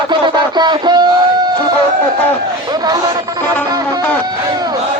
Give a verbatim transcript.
জীবন নেতা